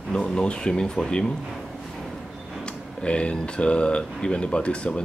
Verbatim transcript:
no no swimming for him, and uh, he went about six seven